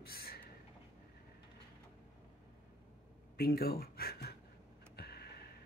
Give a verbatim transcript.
Bingo.